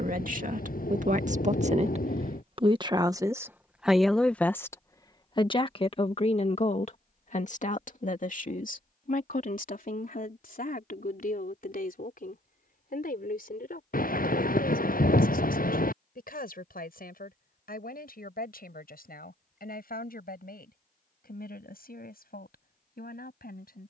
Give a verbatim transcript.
red shirt with white spots in it, blue trousers, a yellow vest, a jacket of green and gold, and stout leather shoes. My cotton stuffing had sagged a good deal with the day's walking, and they've loosened it up. Because, replied Sanford, I went into your bedchamber just now, and I found your bed made. Committed a serious fault. You are now penitent.